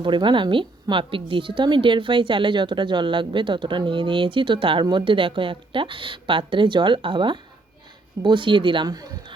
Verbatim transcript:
পরিমাণ আমি মাপিক দিয়েছি। তো আমি দেড় পাই চালে যতটা জল লাগবে ততটা নিয়ে নিয়েছি। তো তার মধ্যে দেখো একটা পাত্রে জল আবার বসিয়ে দিলাম।